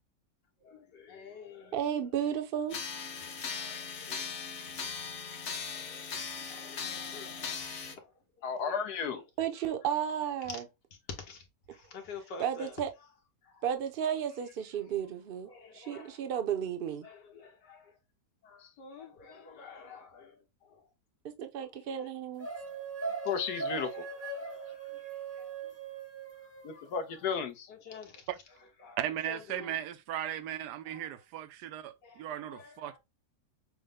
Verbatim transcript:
Hey, beautiful. How are you? But you are. I feel fucked brother. Up. Te- brother, tell your sister she beautiful. She she don't believe me. Hmm? What's the fucking feelings? Of course she's beautiful. What the fuck your feelings? Hey man, say man, it's Friday, man. I'm in here to fuck shit up. You already know the fuck.